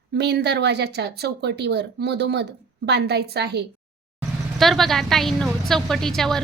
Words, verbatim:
Main दरवाजाच्या चौकटीवर मधोमध बांधायचं आहे. तर बघा ताईंनो, चौकटीच्या वर